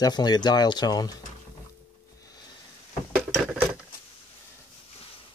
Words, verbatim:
Definitely a dial tone.